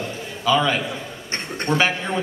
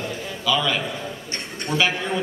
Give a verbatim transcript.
All right, we're back here with